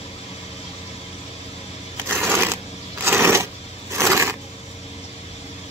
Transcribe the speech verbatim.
(no speech)